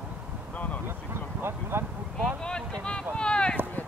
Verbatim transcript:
No, no, that's it. One, one football, two tennis balls.